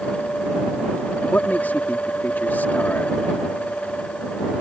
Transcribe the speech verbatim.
What makes you think the creature's star?